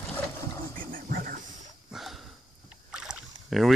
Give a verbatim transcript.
Getting that rudder. Here we